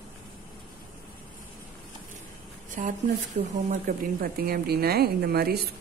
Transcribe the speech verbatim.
ஷார்ப்னஸ்க்கு homework அப்படின்னு பார்த்தீங்க அப்படின்னா இந்த மாதிரி